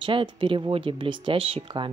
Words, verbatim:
означает в переводе «блестящий камень».